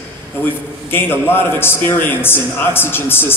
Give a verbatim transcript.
And we've gained a lot of experience in oxygen systems